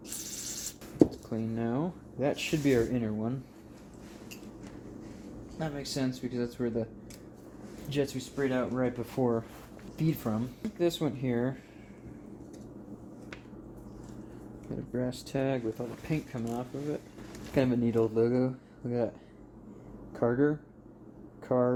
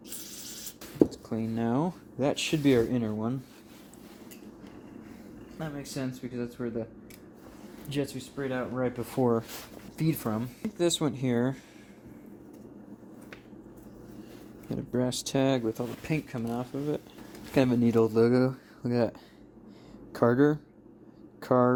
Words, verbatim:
Clean now. That should be our inner one. That makes sense because that's where the jets we sprayed out right before feed from. This one here. Got a brass tag with all the paint coming off of it. Kind of a neat old logo. Look at that. Carter. Car.